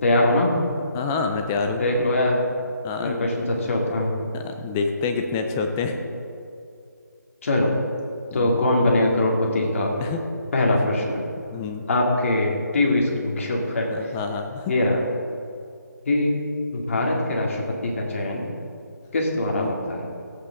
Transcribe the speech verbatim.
तैयार हो ना? हाँ हाँ, मैं तैयार हूँ। देख लो यार, मेरे हाँ। क्वेश्चन अच्छे होते हैं। हाँ, देखते हैं कितने अच्छे होते हैं। चलो, तो हम्म, कौन बनेगा करोड़पति का पहला प्रश्न हम्म, आपके टीवी स्क्रीन के ऊपर हाँ हाँ। ये रहा कि भारत के राष्ट्रपति का चयन किस द्वारा होता है?